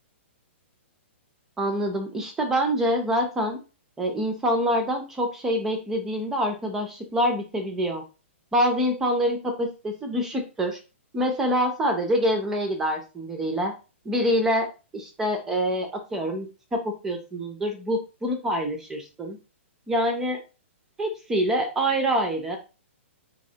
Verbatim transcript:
Anladım. İşte bence zaten e, insanlardan çok şey beklediğinde arkadaşlıklar bitebiliyor. Bazı insanların kapasitesi düşüktür. Mesela sadece gezmeye gidersin biriyle. Biriyle işte e, atıyorum kitap okuyorsunuzdur. Bu, bunu paylaşırsın. Yani hepsiyle ayrı ayrı.